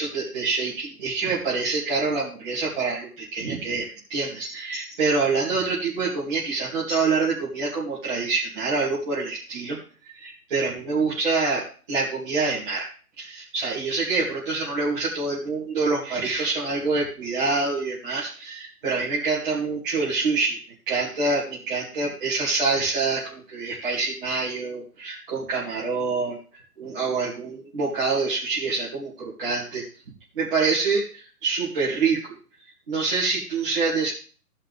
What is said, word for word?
de, de Shake, es que me parece caro la hamburguesa para lo pequeña que es, ¿me entiendes? Pero hablando de otro tipo de comida, quizás no te voy a hablar de comida como tradicional o algo por el estilo, pero a mí me gusta la comida de mar. O sea, y yo sé que de pronto eso no le gusta a todo el mundo, los mariscos son algo de cuidado y demás, pero a mí me encanta mucho el sushi, me encanta, me encanta esa salsa como que de spicy mayo, con camarón, un, o algún bocado de sushi que sea como crocante. Me parece súper rico. No sé si tú seas de